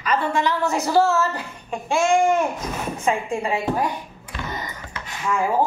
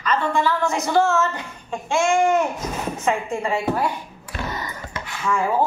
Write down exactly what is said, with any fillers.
Atong tanaw na sa sunod. Excited na kayo ko eh. Ay,